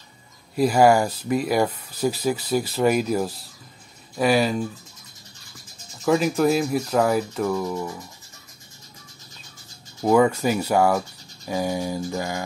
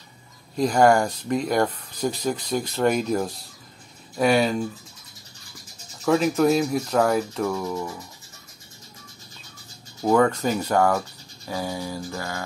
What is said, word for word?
he has B F six six six radios, and according to him, he tried to work things out, and uh,